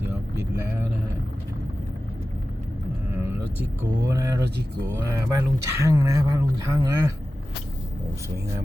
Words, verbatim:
เดี๋ยวปิดแล้วนะฮะโรจิโกนะโรจิโกบ้านลุงช่างนะบ้านลุงช่างนะโอ้สวยงาม